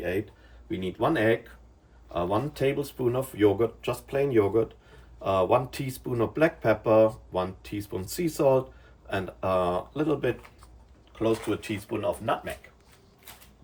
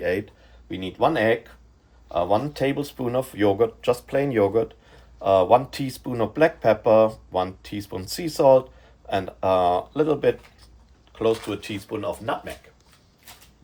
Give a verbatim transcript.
We need one egg, uh, one tablespoon of yogurt, just plain yogurt, uh, one teaspoon of black pepper, one teaspoon sea salt, and a little bit close to a teaspoon of nutmeg.